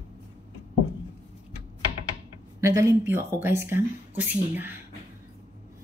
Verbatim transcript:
Nagalimpyo ako guys kan kusina.